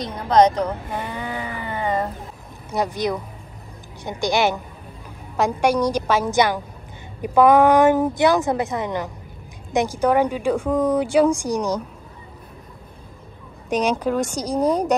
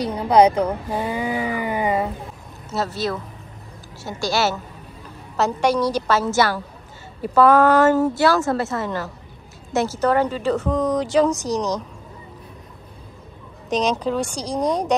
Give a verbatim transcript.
Nampak tu. Ha. Tengok view. Cantik kan? Pantai ni dia panjang. Dia panjang sampai sana. Dan kita orang duduk hujung sini. Dengan kerusi ini.